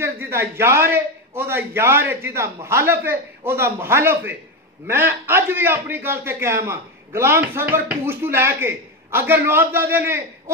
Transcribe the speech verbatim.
जिदा यार है ओदा यार है, जिदा मुहालफ है ओदा मुहालफ है। मैं अज भी अपनी गल ते कायम हां। गुलाम सरवर भूस तू लैके अगर नवाबजादे ने